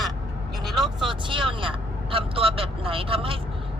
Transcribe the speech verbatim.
อยู่ในโลกโซเชียลเนี่ยทำตัวแบบไหนทำให้